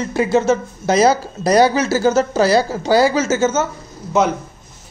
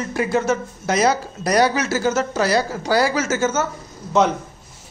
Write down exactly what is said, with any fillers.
trigger the diac, diac will trigger the triac, triac will trigger the bulb.